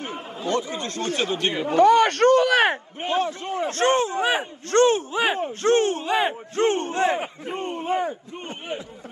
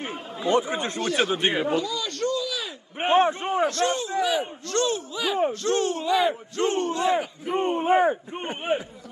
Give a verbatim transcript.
Откуда Шуця до дігри? О, Жуле! О, Жуле! Жуле! Жуле! Жуле! Жуле! Жуле! Жуле!